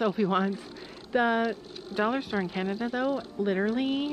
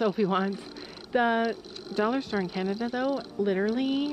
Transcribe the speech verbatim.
Sophie wants. The dollar store in Canada, though, literally